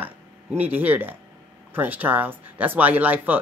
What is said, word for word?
You need to hear that, Prince Charles. That's why your life fucked.